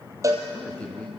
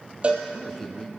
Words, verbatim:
I think we